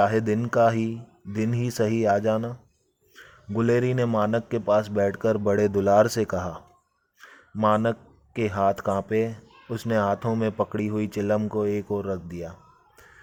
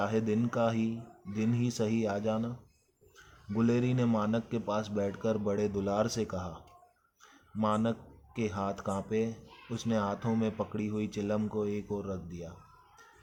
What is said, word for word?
चाहे दिन का ही दिन ही सही आ जाना। गुलेरी ने मानक के पास बैठकर बड़े दुलार से कहा। मानक के हाथ कांपे। उसने हाथों में पकड़ी हुई चिलम को एक ओर रख दिया।